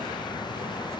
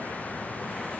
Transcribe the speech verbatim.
(no speech)